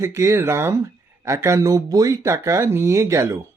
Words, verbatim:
থেকে রাম একানব্বই টাকা নিয়ে গেল।